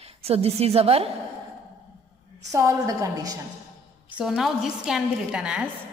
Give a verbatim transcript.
So this is our solved condition. So now this can be written as